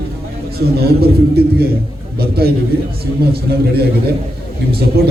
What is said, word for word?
So November ಫಿಫ್ಟೀನ್ತ್ಗೆ ಬರ್ತಾ ಇದ್ದೀವಿ. Cinema ಚೆನ್ನಾಗಿ ರೆಡಿ ಆಗಿದೆ. ನಿಮ್ಮ ಸಪೋರ್ಟ್